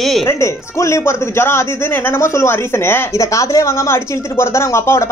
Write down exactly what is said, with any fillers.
ரெண்டு school leave போறதுக்கு ஜரம் அது இதுன்னு என்னென்னமோ சொல்லுவான் ரீசன். இத காதுலயே வாங்காம அடிச்சு இழுத்துட்டு போறதுதான் உங்க அப்பாவோட